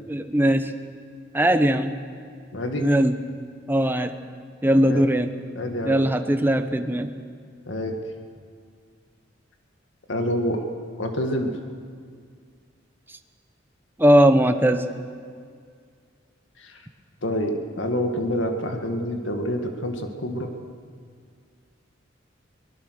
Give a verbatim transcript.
ماشي عادي يا عم. عادي. يلا. اه عادي. يلا دوري انا. عادي يا عم. يلا حطيت لاعب في دماغي. عادي. هل هو معتزل؟ اه معتز. طيب هل هو كان بيلعب في أحد من الدوريات الخمسة الكبرى؟